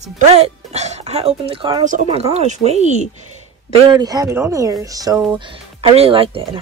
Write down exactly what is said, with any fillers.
But I opened the card. I was like, oh my gosh, wait, they already have it on here. So I really like that. And I